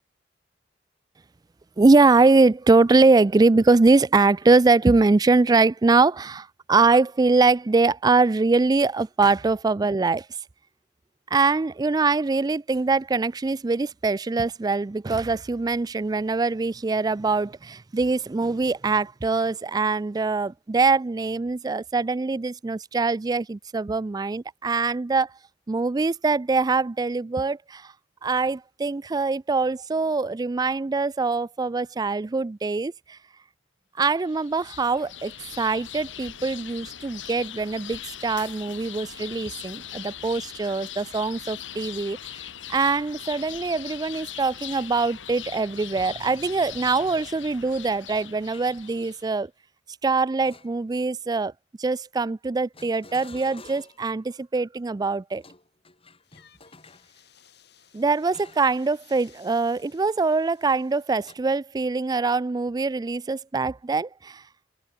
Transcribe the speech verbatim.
Yeah, I totally agree because these actors that you mentioned right now, I feel like they are really a part of our lives. And you know, I really think that connection is very special as well because, as you mentioned, whenever we hear about these movie actors and uh, their names, uh, suddenly this nostalgia hits our mind, and the movies that they have delivered, I think uh, it also reminds us of our childhood days. I remember how excited people used to get when a big star movie was releasing. The posters, the songs of T V, and suddenly everyone is talking about it everywhere. I think uh, now also we do that, right? Whenever these uh, starlight movies uh, just come to the theater, we are just anticipating about it. There was a kind of fe- uh, it was all a kind of festival feeling around movie releases back then.